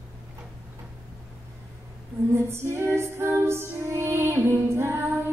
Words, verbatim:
When the tears come streaming down